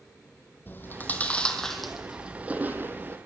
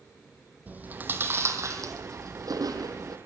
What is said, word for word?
(no speech)